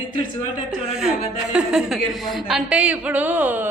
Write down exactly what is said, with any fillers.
అంటే ఇప్పుడు